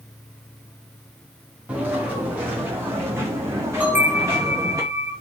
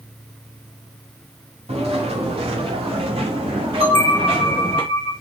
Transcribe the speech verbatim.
(no speech)